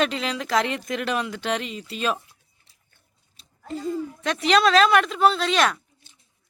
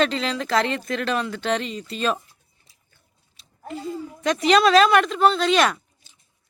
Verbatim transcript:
சட்டிலேருந்து கறியை திருட வந்துட்டாரு தியோ. தியோமா வேகமாக எடுத்துட்டு போங்க கறியா.